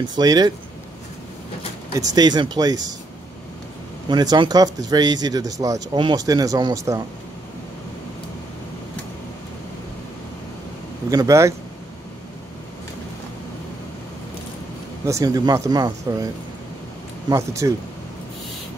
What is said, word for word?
Inflate it, it stays in place. When it's uncuffed, it's very easy to dislodge. Almost in is almost out. We're gonna bag. That's gonna do mouth to mouth. All right, mouth to tube.